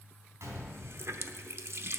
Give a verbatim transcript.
(no speech)